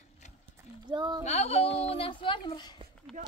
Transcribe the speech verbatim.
Go. Mau, nasuan.